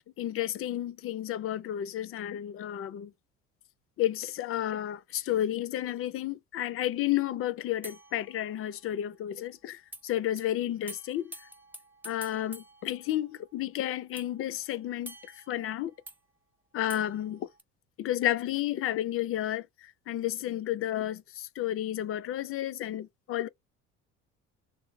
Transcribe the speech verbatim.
interesting things about roses and um, its uh, stories and everything. And I didn't know about Cleopatra and her story of roses, so it was very interesting. Um, I think we can end this segment for now. Um, it was lovely having you here and listen to the stories about roses and all